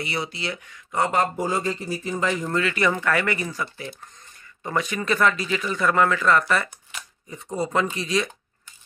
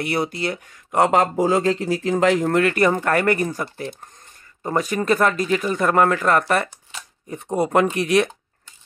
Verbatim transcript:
ये होती है। तो अब आप बोलोगे कि नितिन भाई ह्यूमिडिटी हम काय में गिन सकते हैं, तो मशीन के साथ डिजिटल थर्मामीटर आता है, इसको ओपन कीजिए।